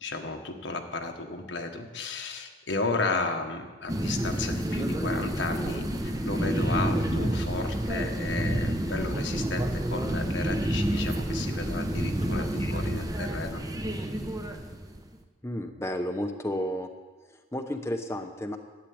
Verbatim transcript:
Diciamo tutto l'apparato completo e ora, mhmm, a distanza di più di quarant anni lo vedo alto, forte e bello resistente con le radici diciamo che si vedono addirittura al di fuori del terreno. Mh, bello, molto molto interessante, ma